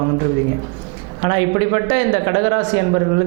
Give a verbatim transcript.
ஆனால் இப்படிப்பட்ட இந்த கடகராசி அன்பர்களுக்கு